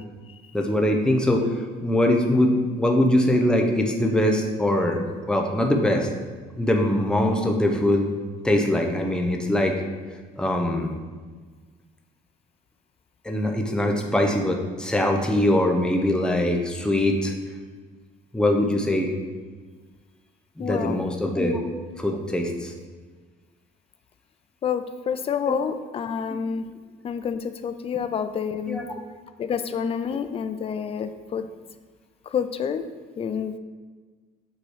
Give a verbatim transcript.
That's what I think. So, what is would what would you say like it's the best, or well, not the best, the most of the food tastes like? I mean, it's like, um, and it's not spicy but salty, or maybe like sweet. What would you say that the Well, most of the food tastes? well, first of all, um, I'm going to talk to you about the, um, the gastronomy and the food culture here in